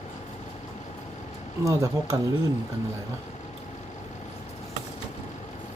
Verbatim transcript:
น่าจะพวกกันลื่นกันอะไรวะ